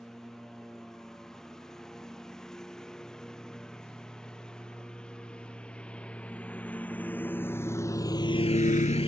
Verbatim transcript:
(no speech)